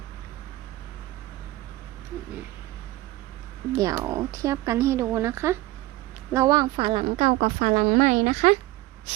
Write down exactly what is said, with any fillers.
เดี๋ยวเทียบกันให้ดูนะคะระหว่างฝาหลังเก่ากับฝาหลังใหม่นะคะ